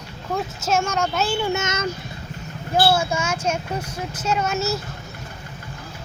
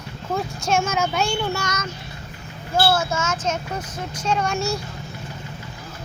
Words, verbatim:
ખુશ છે મારા ભાઈનું નામ. જો તો આ છે ખુશ સૂટ શેરવાની.